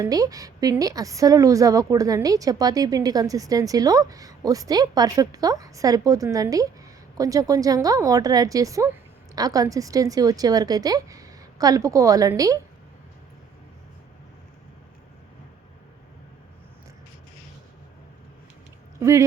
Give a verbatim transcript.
అండి. పిండి అస్సలు లూజ్ అవ్వకూడదండి. చపాతీ పిండి కన్సిస్టెన్సీలో వస్తే పర్ఫెక్ట్గా సరిపోతుందండి. కొంచెం కొంచెంగా వాటర్ యాడ్ చేస్తూ ఆ కన్సిస్టెన్సీ వచ్చే వరకు అయితే కలుపుకోవాలండి. వీడియో